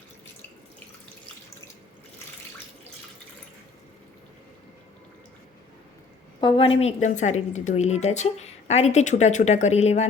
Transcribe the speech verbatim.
પૌવાને મેં એકદમ સારી રીતે ધોઈ લીધા છે. આ રીતે છૂટા છૂટા કરી લેવાના.